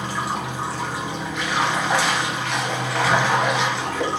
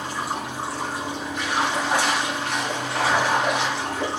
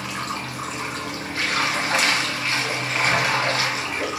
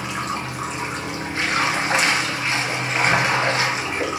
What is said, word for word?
(no speech)